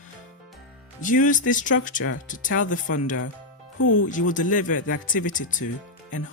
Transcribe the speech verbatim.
Use this structure to tell the funder who you will deliver the activity to and